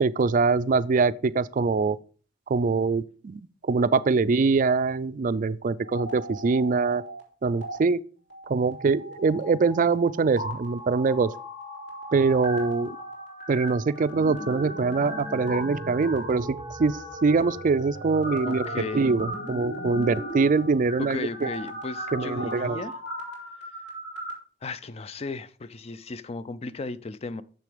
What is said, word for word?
eh, cosas más didácticas como, como, como una papelería, donde encuentre cosas de oficina, donde, sí, como que he, he pensado mucho en eso, en montar un negocio, pero, pero no sé qué otras opciones se puedan a, aparecer en el camino, pero sí, sí, sí digamos que ese es como mi, okay. mi objetivo, como, como invertir el dinero en okay, algo okay. que, pues que me genere ganancias. Ah, es que no sé, porque sí, sí es como complicadito el tema.